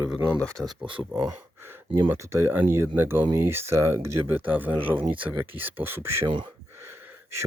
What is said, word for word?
Wygląda w ten sposób. O, nie ma tutaj ani jednego miejsca, gdzie by ta wężownica w jakiś sposób się, się